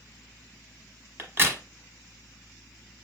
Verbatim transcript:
(no speech)